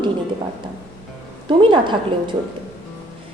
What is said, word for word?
নিতে পারতাম, তুমি না থাকলেও চলতো।